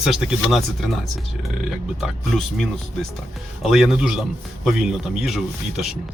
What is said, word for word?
Все ж таки дванадцять тринадцять, якби так, плюс-мінус десь так. Але я не дуже там повільно там їжу і тошню.